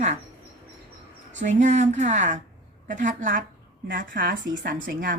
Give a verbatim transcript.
ค่ะสวยงามค่ะกระทัดรัดนะคะสีสันสวยงาม